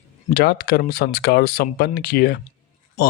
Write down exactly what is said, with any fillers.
जात कर्म संस्कार संपन्न किए